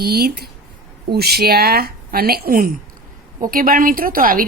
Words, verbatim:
ઈદ, ઉશિયા અને ઊન. ઓકે બાળ મિત્રો, તો આવી